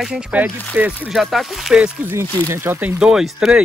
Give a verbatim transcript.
A gente pede pesco, ele já tá com pescozinho aqui, gente, ó, tem dois, três.